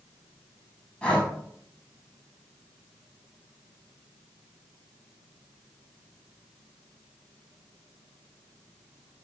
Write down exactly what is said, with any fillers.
(no speech)